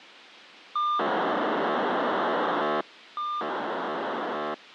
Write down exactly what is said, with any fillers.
(no speech)